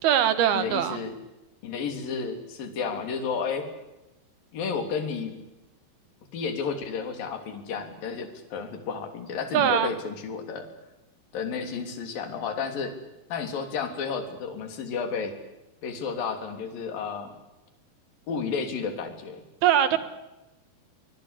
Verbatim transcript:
对啊，对啊，对啊。你的意思是是这样吗？就是说，哎、欸，因为我跟你第一眼就会觉得会想要评价你，但是可能是不好评价，但是你又可以存取我的、啊、的内心思想的话，但是那你说这样最后只是我们世界会被被塑造成就是呃物以类聚的感觉。对啊，对。